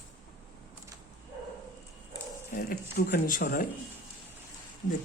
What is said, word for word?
একটুখানি সরাই।